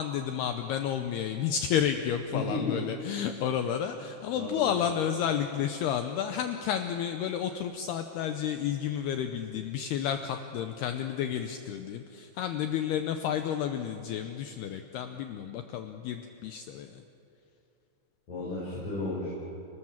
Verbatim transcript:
dedim abi ben olmayayım, hiç gerek yok falan böyle oralara. Ama bu alan özellikle şu anda hem kendimi böyle oturup saatlerce ilgimi verebildiğim, bir şeyler kattığım, kendimi de geliştirdiğim, hem de birilerine fayda olabileceğimi düşünerekten bilmiyorum, bakalım girdik bir işlere yani. Vallahi süper olmuş.